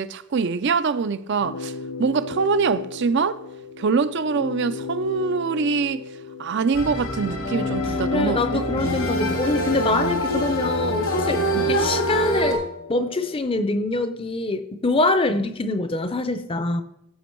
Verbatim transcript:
자꾸 얘기하다 보니까 뭔가 터무니없지만 결론적으로 보면 선물이 아닌 것 같은 느낌이 좀 들다. 그래, 너무 나도 그런 생각이 들어. 언니 근데 만약에 그러면 사실 이게 시간을 멈출 수 있는 능력이 노화를 일으키는 거잖아 사실상.